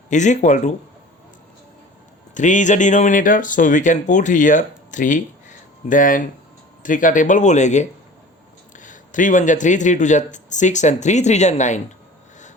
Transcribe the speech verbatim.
is equal to three is a denominator, so we can put here three. Then three का table बोलेंगे, three one जा three, three two जा six and three three जा nine.